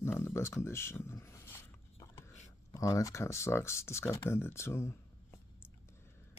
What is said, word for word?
not in the best condition. Oh, that kind of sucks. This got bended too.